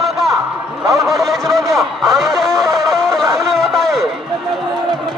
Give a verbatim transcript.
राहुल पाटील यांची नोंद घ्या.